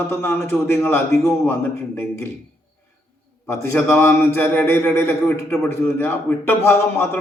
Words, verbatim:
ാണ് ചോദ്യങ്ങൾ അധികവും വന്നിട്ടുണ്ടെങ്കിൽ പത്ത് ശതമാനം വെച്ചാൽ ഇടയിലിടയിലൊക്കെ വിട്ടിട്ട് പഠിച്ചു. ആ വിട്ട ഭാഗം മാത്രം